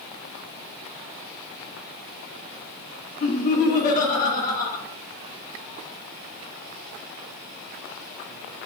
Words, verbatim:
(no speech)